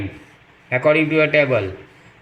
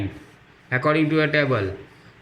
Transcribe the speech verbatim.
according to a table.